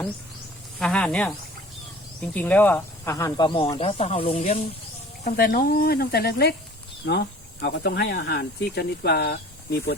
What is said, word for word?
อาหารเนี่ยจริงๆแล้วอ่ะอาหารปลาหมอถ้าเราลงเลี้ยงตั้งแต่น้อยตั้งแต่เล็กๆเนาะเราก็ต้องให้อาหารที่ชนิดว่ามีโปร